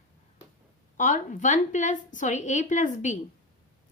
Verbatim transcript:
और one plus sorry ए plus B